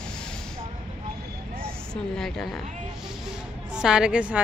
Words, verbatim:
Sunlight है सारे के सारे।